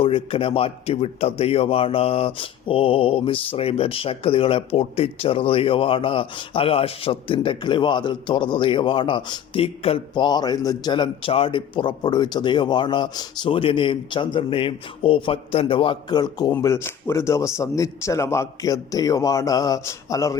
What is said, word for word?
ഒഴുക്കിനെ മാറ്റിവിട്ട ദൈവമാണ്. ഓ മിസ്രൈമിലെ ശക്തികളെ പൊട്ടിച്ചെറിഞ്ഞ ദൈവമാണ്. ആകാശത്തിൻ്റെ കിളിവാതിൽ തുറന്ന ദൈവമാണ്. തീക്കൽ പാറയിൽ നിന്ന് ജലം ചാടി പുറപ്പെടുവിച്ച ദൈവമാണ്. സൂര്യനെയും ചന്ദ്രനെയും ഓ ഭക്തൻ്റെ വാക്കുകൾക്ക് മുമ്പിൽ ഒരു ദിവസം നിശ്ചലമാക്കിയ ദൈവമാണ്. അലറി